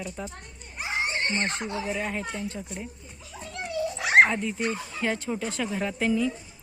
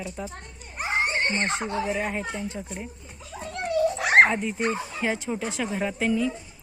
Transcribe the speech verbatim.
करतात. म्हशी वगैरे आहेत त्यांच्याकडे. आधी ते ह्या छोट्याशा घरात त्यांनी